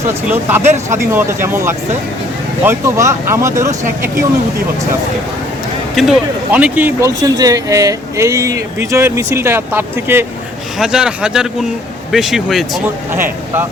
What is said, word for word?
ছিল তাদের স্বাধীন হওয়াতে যেমন লাগছে, হয়তোবা আমাদেরও একই অনুভূতি হচ্ছে আজকে। কিন্তু অনেকেই বলছেন যে এই বিজয়ের মিছিলটা তার থেকে হাজার হাজার গুণ বেশি হয়েছে। হ্যাঁ,